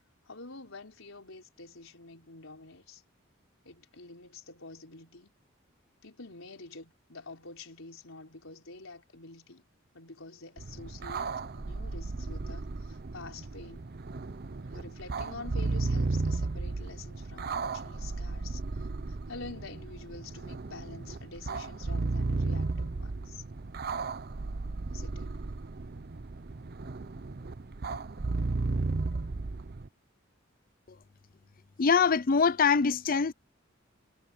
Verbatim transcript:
However, when fear based decision making dominates, it limits the possibility. People may reject the opportunities not because they lack ability, but because they associate new risks with the past pain. Reflecting on failures helps us separate lessons from emotional scars, allowing the individuals to make balanced decisions rather than reactive ones. Is it? Yeah, with more time distance